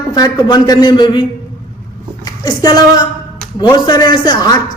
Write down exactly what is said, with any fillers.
Fat को burn करने में भी। इसके अलावा बहुत सारे ऐसे हार्ट